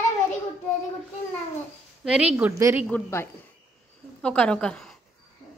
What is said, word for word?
Very good, very good. Very good, very good. Bye. Okay, okay.